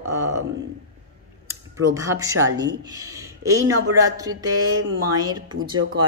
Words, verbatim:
প্রভাবশালী। এই নবরাত্রিতে মায়ের পুজো করা